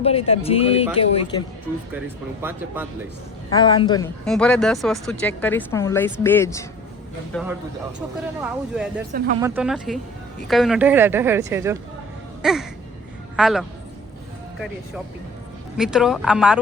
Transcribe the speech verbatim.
જી કેવું કે ચૂઝ કરીશ પણ હું પાંચે પાંચ લઈશ. હા વાંધો નહીં, હું ભલે દસ વસ્તુ ચેક કરીશ પણ હું લઈશ બે જ. છોકરાનું આવું જોઈએ, દર્શન હમત તો નથી એ કયું ઢહેડા ઢહેડ છે. જો હાલો કરીએ શોપિંગ. મિત્રો આ મારું